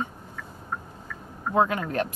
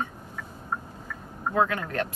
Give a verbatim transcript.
we're gonna be upset.